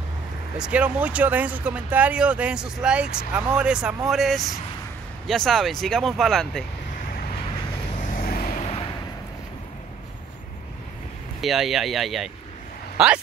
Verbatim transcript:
Les quiero mucho, dejen sus comentarios, dejen sus likes, amores, amores. Ya saben, sigamos para adelante. Ay, ay, ay, ay.